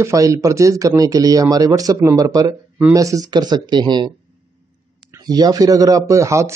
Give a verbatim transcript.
file purchase करने के लिए हमारे व्हाट्सएप नंबर पर मैसेज कर सकते हैं, या फिर अगर आप हाथ